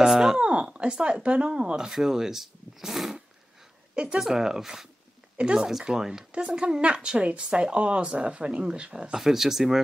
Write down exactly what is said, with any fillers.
It's uh, not. It's like Bernard. I feel it's. It doesn't. Out of it doesn't. Love is Blind. It doesn't come naturally to say Arza for an English person. I feel it's just the American.